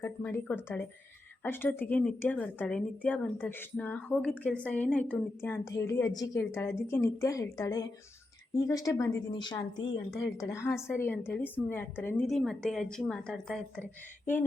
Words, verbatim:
Cut ಮಾಡಿ ಕೊಡ್ತಾಳೆ. ಅಷ್ಟೊತ್ತಿಗೆ ನಿತ್ಯ ಬರ್ತಾಳೆ. ನಿತ್ಯ ಬಂದ ತಕ್ಷಣ ಹೋಗಿದ್ದ ಕೆಲಸ ಏನಾಯಿತು ನಿತ್ಯ ಅಂತ ಹೇಳಿ ಅಜ್ಜಿ ಕೇಳ್ತಾಳೆ. ಅದಕ್ಕೆ ನಿತ್ಯ ಹೇಳ್ತಾಳೆ, ಈಗಷ್ಟೇ ಬಂದಿದ್ದೀನಿ ಶಾಂತಿ ಅಂತ ಹೇಳ್ತಾಳೆ. ಹಾಂ ಸರಿ ಅಂಥೇಳಿ ಸುಮ್ಮನೆ ಆಗ್ತಾರೆ. ನಿಧಿ ಮತ್ತು ಅಜ್ಜಿ ಮಾತಾಡ್ತಾ ಇರ್ತಾರೆ. ಏನು